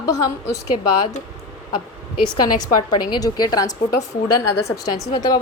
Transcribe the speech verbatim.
अब हम उसके बाद अब इसका नेक्स्ट पार्ट पढ़ेंगे जो कि transport of food and other substances. मतलब